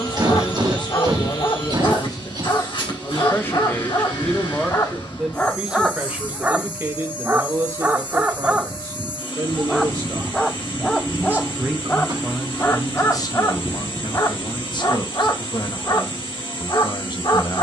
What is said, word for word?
On the pressure gauge, the reader marked the increasing pressures that indicated the Nautilus's upward progress. Then the needle stopped. These great clouds painted snow marked out the wide slopes of the granite line. The fires had gone out.